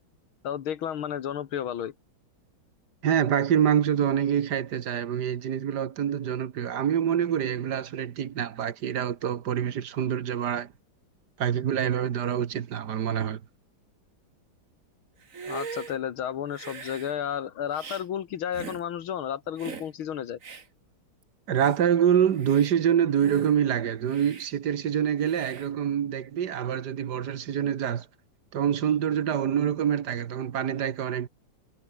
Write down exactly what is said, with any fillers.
তাও দেখলাম মানে জনপ্রিয় ভালোই। হ্যাঁ, পাখির মাংস তো অনেকেই খাইতে চায় এবং এই জিনিসগুলো অত্যন্ত জনপ্রিয়। আমিও মনে করি এগুলো আসলে ঠিক না, পাখিরাও তো পরিবেশের সৌন্দর্য বাড়ায়। পাখিগুলো এভাবে ধরা উচিত না আমার মনে হয়। আচ্ছা তাহলে যাবো না সব জায়গায়। আর রাতারগুল কি যায় এখন মানুষজন? রাতারগুল কোন সিজনে যায়? রাতারগুল দুই সিজনে দুই রকমই লাগে। দুই শীতের সিজনে গেলে একরকম দেখবি, আবার যদি বর্ষার সিজনে যাস তখন সৌন্দর্যটা অন্য রকমের থাকে, তখন পানি থাকে অনেক